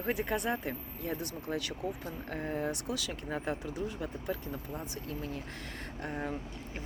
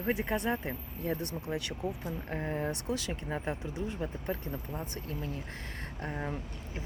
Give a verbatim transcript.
Годі казати, я йду з Миколайчук Open з колишнього кінотеатру «Дружба», тепер кінопалацу імені